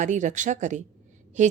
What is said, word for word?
हमारी रक्षा करें। हे